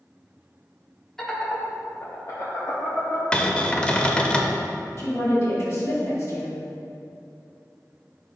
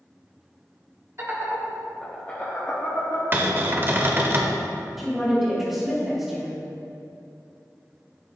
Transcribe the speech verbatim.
She wanted to enter Smith next year.